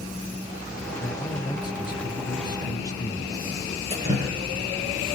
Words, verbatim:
There are monsters called wolves and demons.